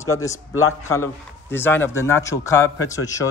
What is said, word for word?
It's got this black kind of design of the natural carpet, so it shows